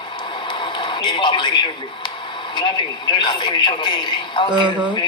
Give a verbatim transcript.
in public? Nothing. There's Nothing. no pressure. Okay. Okay. Uh-huh.